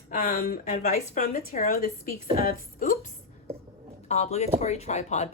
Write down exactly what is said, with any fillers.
Um, advice from the tarot. This speaks of, oops, obligatory tripod.